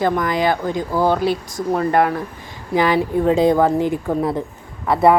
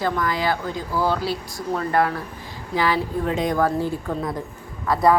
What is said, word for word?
മായ ഒരു ഹോർലിക്സും കൊണ്ടാണ് ഞാൻ ഇവിടെ വന്നിരിക്കുന്നത്. അതാ